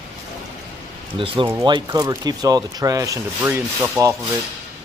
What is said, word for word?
This little white cover keeps all the trash and debris and stuff off of it.